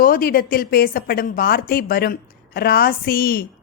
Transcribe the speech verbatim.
ஜோதிடத்தில் பேசப்படும் வார்த்தை வரும். ராசி